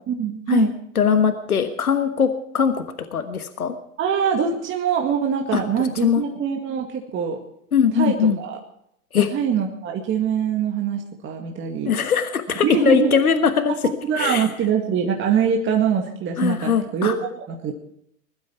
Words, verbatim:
うん。はい。ドラマって韓国韓国とかですか？ああ、どっちも、もうなんか、あ、どっなアジアちも。系の結構、うんタイうんうん。とか、ま、タえ。イのかイケメンの話とか見たり。タイのイケメンの話。韓国ドラマも好きだし、なんかアメリカのも好きだし、なんかはいはい。結構ヨーロッあ。パのく